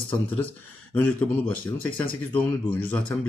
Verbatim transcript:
tanıtırız. Öncelikle bunu başlayalım. seksen sekiz doğumlu bir oyuncu. Zaten